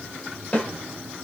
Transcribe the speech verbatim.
(no speech)